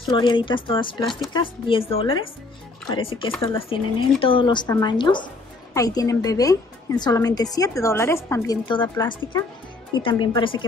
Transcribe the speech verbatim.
floreaditas todas plásticas, diez dólares. Parece que estas las tienen en todos los tamaños. Ahí tienen bebé en solamente siete dólares, también toda plástica. Y también parece que